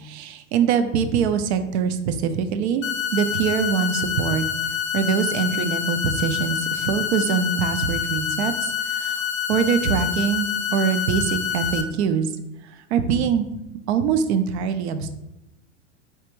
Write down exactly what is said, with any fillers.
In the B P O sector specifically, the Tier one support or those entry level positions focus on password resets, order tracking, or basic F A Qs are being almost entirely abs-